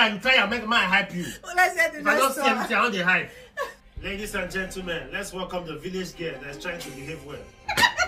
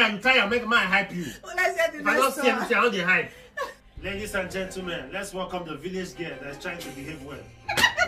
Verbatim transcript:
I'm trying to make my hype you. Well, I said if I don't see anything, I want the hype. Ladies and gentlemen, let's welcome the village girl that's trying to behave well.